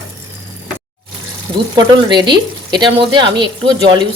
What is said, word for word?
দুধ পটল রেডি। এটার মধ্যে আমি একটু জল ইউজ